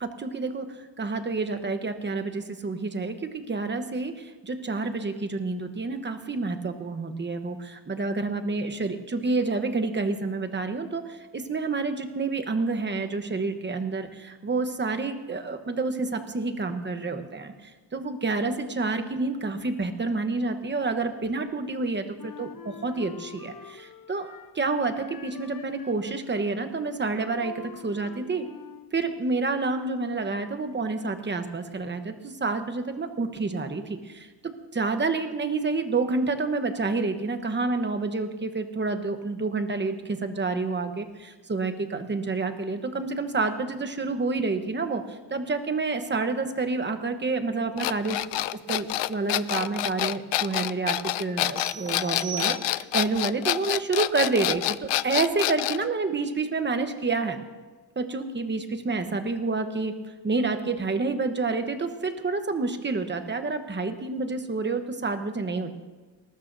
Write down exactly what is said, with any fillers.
अब चूँकि देखो कहा तो ये जाता है कि आप ग्यारह बजे से सो ही जाइए, क्योंकि ग्यारह से जो चार बजे की जो नींद होती है ना, काफ़ी महत्वपूर्ण होती है वो। मतलब अगर हम अपने शरीर, चूँकि ये जैविक घड़ी का ही समय बता रही हूँ, तो इसमें हमारे जितने भी अंग हैं जो शरीर के अंदर, वो सारे अ, मतलब उस हिसाब से ही काम कर रहे होते हैं। तो वो ग्यारह से चार की नींद काफ़ी बेहतर मानी जाती है, और अगर बिना टूटी हुई है तो फिर तो बहुत ही अच्छी है। तो क्या हुआ था कि बीच में जब मैंने कोशिश करी है ना, तो मैं साढ़े बारह एक तक सो जाती थी। फिर मेरा अलार्म जो मैंने लगाया था वो पौने सात के आस-पास का लगाया था, तो सात बजे तक मैं उठ ही जा रही थी। तो ज़्यादा लेट नहीं सही, दो घंटा तो मैं बचा ही रही थी ना, कहाँ मैं नौ बजे उठ के फिर थोड़ा दो 2 घंटा लेट खिसक जा रही हूँ आगे सुबह की क दिनचर्या के लिए। तो कम से कम सात बजे तो शुरू हो ही रही थी ना वो, तब जाके मैं साढ़े दस करीब आकर के मतलब अपना कार्यस्थल वाला जो काम है, कार्य जो है मेरे आर्थिक अ, वो वाला पहलू वाले, तो वो मैं शुरू कर दे रही थी। तो ऐसे करके ना मैंने बीच-बीच में मैनेज किया है। पर चूँकि बीच-बीच में ऐसा भी हुआ कि नहीं, रात के ढाई ढाई बज जा रहे थे, तो फिर थोड़ा-सा मुश्किल हो जाता है। अगर आप ढाई तीन बजे सो रहे हो तो सात बजे नहीं उठ